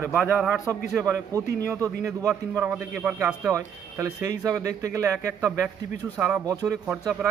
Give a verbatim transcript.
বাজার হাট সব কিছু ব্যাপারে প্রতিনিয়ত দিনে দুবার তিনবার আমাদেরকে এ পার্কে আসতে হয়। তাহলে সেই হিসাবে দেখতে গেলে এক একটা ব্যক্তি পিছু সারা বছরে খরচা প্রায়